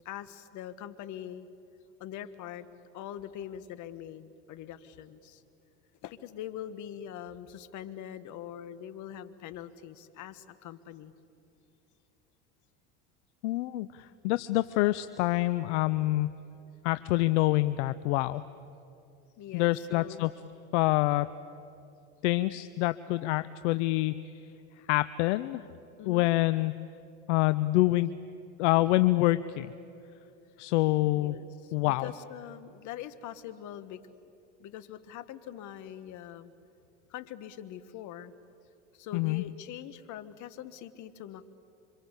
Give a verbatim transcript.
ask the company on their part all the payments that I made or deductions, because they will be um, suspended or they will have penalties as a company. Hmm, that's the first time I'm actually knowing that. Wow, Yeah, there's lots so of uh, things that could actually happen mm-hmm, when uh, doing uh, when working. So yes, because wow. um, that is possible bec- because what happened to my um contribution before, so they Mm-hmm. changed from Quezon City to Mac